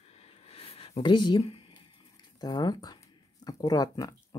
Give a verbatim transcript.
в грязи. Так, аккуратно